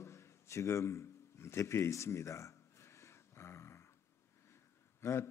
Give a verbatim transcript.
지금 대피해 있습니다.